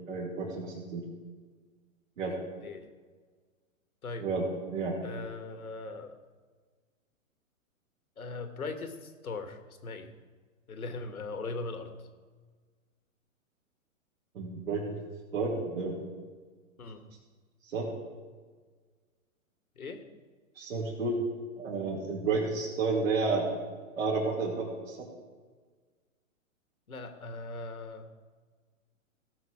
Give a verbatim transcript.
آه، كويس إنك ستنتبه. يلا. إيه. طيب. يلا يلا. آه... آه... brightest star اسمها ايه؟ اللي احنا بنبقى قريبة من الأرض. برايتست ستار ده مم. صح؟ ايه؟ بس أنا مش تقول البرايتست ستار اللي هي أقرب واحدة للكوكب الصح؟ لا لا آه...